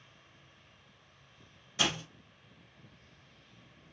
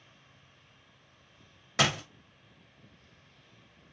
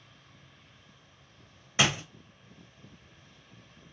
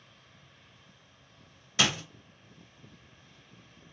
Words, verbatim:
(no speech)